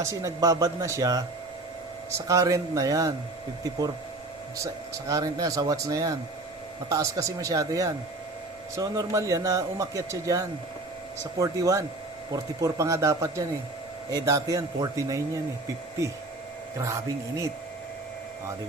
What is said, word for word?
Kasi nagbabad na siya sa current na yan, fifty-four sa, sa current na yan, sa watts na yan. Mataas kasi masyado yan. So normal yan na umakyat siya dyan sa forty-one. forty-four pa nga dapat yan eh. Eh dati yan, forty-nine yan eh, fifty. Grabing init. Ah,